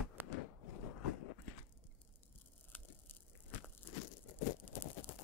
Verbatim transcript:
(no speech)